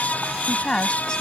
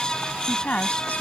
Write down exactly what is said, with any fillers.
It has